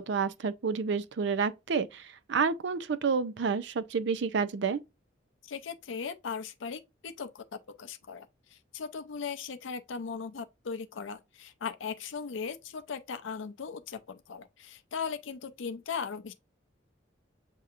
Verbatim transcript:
তো আস্থার পরিবেশ ধরে রাখতে আর কোন ছোট অভ্যাস সবচেয়ে বেশি কাজ দেয়? সেক্ষেত্রে পারস্পরিক কৃতজ্ঞতা প্রকাশ করা, ছোট ভুলে শেখার একটা মনোভাব তৈরি করা, আর একসঙ্গে ছোট একটা আনন্দ উদযাপন করা, তাহলে কিন্তু টিমটা আরো বেশি